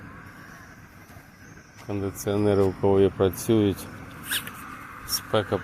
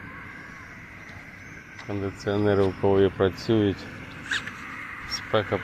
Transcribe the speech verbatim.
Кондиціонери у кого є працюють, спека